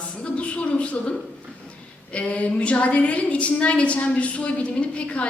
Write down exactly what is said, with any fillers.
Aslında bu sorunsalın e, mücadelelerin içinden geçen bir soy bilimini pekala